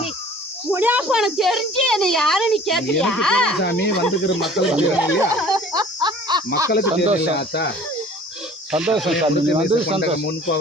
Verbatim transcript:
முடியாப்ப தெரிஞ்சு என்ன யாருன்னு கேக்குறியா சாமி வந்துக்கிற மக்களுக்கு இல்லையா மக்களுக்கு சந்தோஷம் சந்தோஷம் வந்து சந்தோஷம் முன்